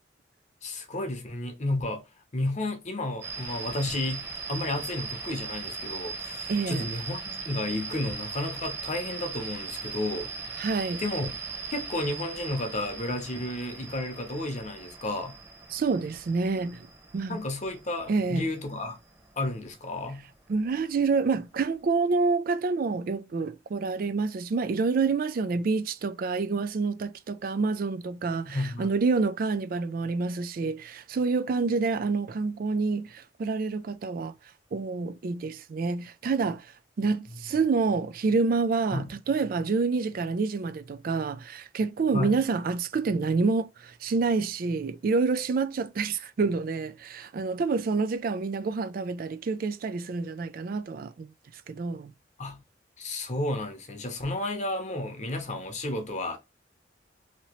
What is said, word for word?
すごいですね。に、なんか、日本、今は、まあ私、あんまり暑いの得意じゃないんですけど、ええ、ちょっと日本人が行くのなかなか大変だと思うんですけど、はい。でも、結構日本人の方、ブラジル行かれる方多いじゃないですか。そうですね。まあ、なんかそういった理由ええ、とかあるんですか？ブラジル、まあ、観光の方もよく来られますし、まあ、いろいろありますよね。ビーチとか、イグアスの滝とか、アマゾンとか、あの、リオのカーニバルもありますし、そういう感じで、あの、観光に来られる方は多いですね。ただ、夏の昼間は、例えばじゅうにじからにじまでとか、結構はい。皆さん暑くて何もしないし、いろいろ閉まっちゃったりするので、あの、多分その時間をみんなご飯食べたり休憩したりするんじゃないかなとは思うんですけど。あ、そうなんですね。じゃあその間はもう皆さんお仕事は